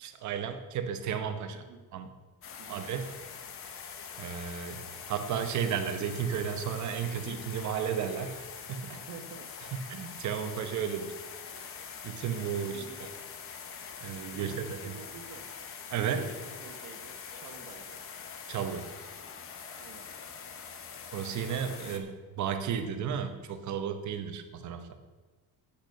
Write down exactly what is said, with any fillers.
İşte ailem Kepez, Teomanpaşa tam adres. Ee, hatta şey derler, Zeytinköy'den sonra en kötü ikinci mahalle derler. Teomanpaşa öyledir. Bütün bu işte e, Göztepe. Evet, Çaldı. Orası yine e, Baki'ydi değil mi? Çok kalabalık değildir o tarafta.